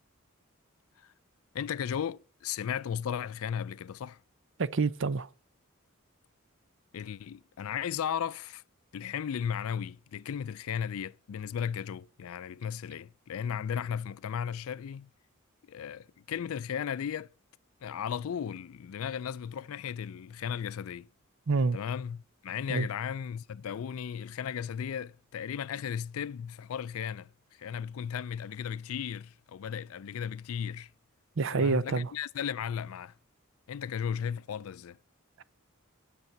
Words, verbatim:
انت كجو سمعت مصطلح الخيانة قبل كده، صح؟ أكيد طبعا. ال... انا عايز اعرف الحمل المعنوي لكلمة الخيانة ديت بالنسبة لك كجو، يعني بتمثل ايه؟ لان عندنا احنا في مجتمعنا الشرقي آه، كلمة الخيانة ديت على طول دماغ الناس بتروح ناحية الخيانة الجسدية. مم. تمام؟ مع ان يا أيوة. جدعان صدقوني الخيانة الجسدية تقريبا اخر ستيب في حوار الخيانة. الخيانة بتكون تمت قبل كده بكتير او بدأت قبل كده بكتير. دي حقيقة تمام، لكن طبعا. الناس ده اللي معلق معاه. انت كجو شايف الحوار ده ازاي؟